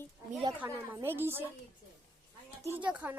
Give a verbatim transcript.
બીજા ખાનામાં મેગી છે, ત્રીજા ખાના